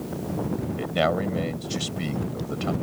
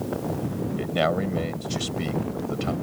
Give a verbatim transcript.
It now remains to speak of the time.